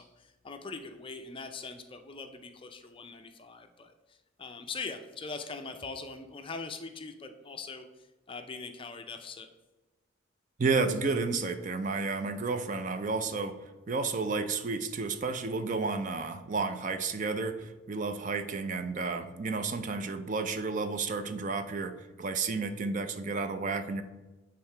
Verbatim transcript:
I'm a pretty good weight in that sense, but would love to be closer to one ninety-five. But um, so yeah, so that's kind of my thoughts on, on having a sweet tooth, but also uh, being in calorie deficit. Yeah, that's good insight there. My uh, my girlfriend and I, we also we also like sweets too. Especially we'll go on uh, long hikes together. We love hiking, and uh, you know sometimes your blood sugar levels start to drop, your glycemic index will get out of whack when you're